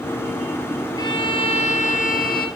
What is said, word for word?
(no speech)